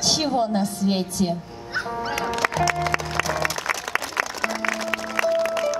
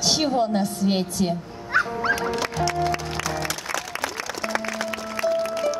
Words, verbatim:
Чего на свете?